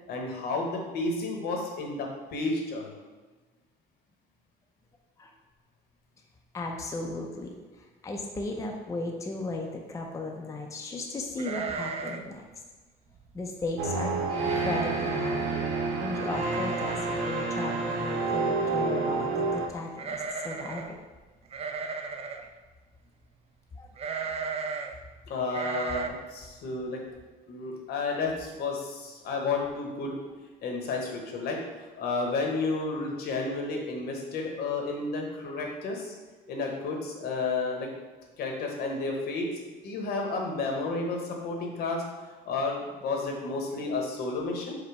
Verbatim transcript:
and how the pacing was in the page turn. Absolutely. I stayed up way too late a couple of nights just to see what happened next. The stakes are incredibly high, and the author does a great job of making you care about the protagonist's survival. Uh, so like mm, uh, that was I want to put in science fiction. Like uh, when you're genuinely invested uh, in the characters, in a goods uh, like characters and their fates. Do you have a memorable supporting cast, or was it mostly a solo mission?